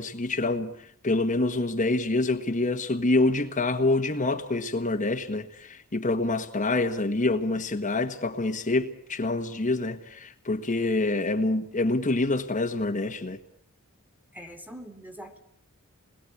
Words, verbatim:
conseguir tirar um, pelo menos uns dez dias, eu queria subir ou de carro ou de moto, conhecer o Nordeste, né? Ir para algumas praias ali, algumas cidades para conhecer, tirar uns dias, né? Porque é, mu- é muito lindo as praias do Nordeste, né? É, são lindas aqui.